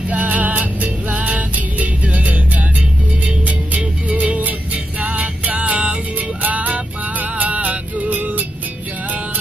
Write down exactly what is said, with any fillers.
(no speech)